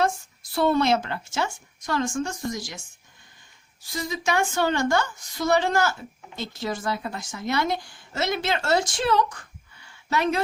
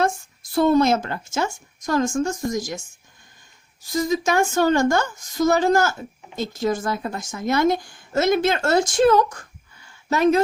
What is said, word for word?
soğumaya bırakacağız. Sonrasında süzeceğiz. Süzdükten sonra da sularına ekliyoruz arkadaşlar. Yani öyle bir ölçü yok. Ben